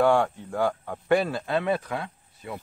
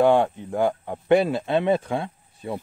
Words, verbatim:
Là, il a à peine un mètre, hein, si on